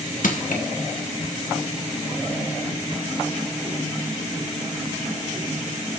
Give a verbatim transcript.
(no speech)